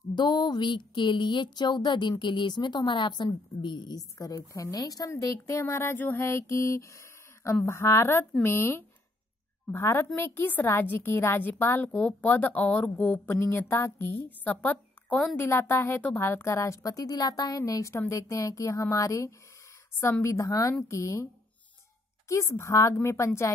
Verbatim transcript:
दो वीक के लिए, चौदह दिन के लिए। इसमें तो हमारा ऑप्शन बी इज करेक्ट है। नेक्स्ट हम देखते हैं हमारा जो है कि भारत में भारत में किस राज्य की राज्यपाल को पद और गोपनीयता की शपथ कौन दिलाता है? तो भारत का राष्ट्रपति दिलाता है। नेक्स्ट हम देखते हैं कि हमारे संविधान के किस भाग में पंचायत